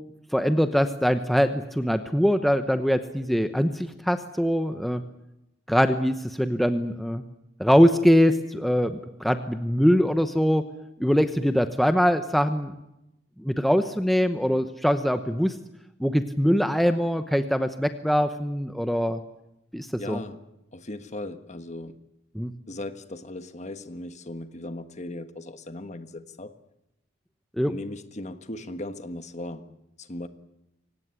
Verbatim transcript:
verändert das dein Verhältnis zur Natur, da da du jetzt diese Ansicht hast so? Äh, grade wie ist es, wenn du dann, äh, rausgehst, äh, grad mit Müll oder so? Überlegst du dir da zweimal, Sachen mit rauszunehmen oder schaust du da auch bewusst, wo gibt's Mülleimer? Kann ich da was wegwerfen oder wie ist das so? Ja, auf jeden Fall. Also, Mhm. seit ich das alles weiß und mich so mit dieser Materie etwas auseinandergesetzt habe, Ja. nehme ich die Natur schon ganz anders wahr. Zum Bei